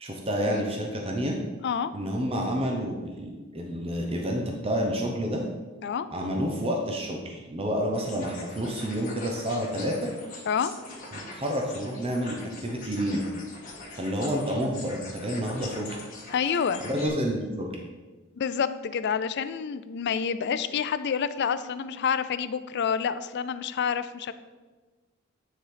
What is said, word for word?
شفتها يعني في شركة تانية، اه. ان هم عملوا الايفنت بتاع الشغل ده، اه. عملوه في وقت الشغل، اللي هو قالوا مثلا احنا في نص اليوم كده الساعة ثلاثة اه. نتحرك نروح نعمل اكتيفيتي لينا. فاللي هو انت مجبر، انت جاي النهارده شغل، ايوه، ده جزء من الشغل. بالظبط كده، علشان ما يبقاش في حد يقولك لا اصل انا مش هعرف اجي بكره، لا اصل انا مش هعرف، مش